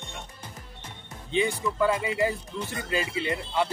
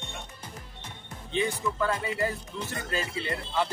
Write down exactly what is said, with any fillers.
ये इसके ऊपर आ गई गाइस दूसरी ब्रेड की लेयर। आप